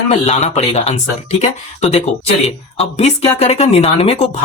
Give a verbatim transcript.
में लाना पड़ेगा आंसर, ठीक है। तो देखो चलिए अब बीस क्या करेगा, निन्यानवे को